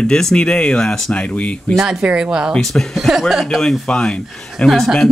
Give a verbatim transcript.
Disney day last night. We, we not very well. We sp- we're doing fine, and we spent